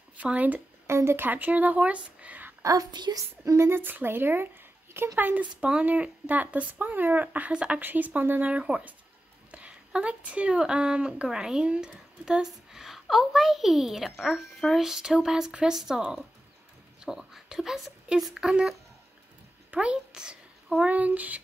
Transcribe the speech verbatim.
find and capture the horse. A few minutes later, you can find the spawner that the spawner has actually spawned another horse. I like to um, grind with this. Oh wait, our first topaz crystal. So topaz is on a bright orange